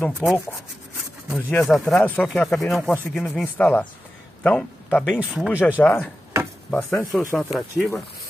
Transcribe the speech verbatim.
um pouco uns dias atrás, só que eu acabei não conseguindo vir instalar. Então, tá bem suja já, bastante solução atrativa.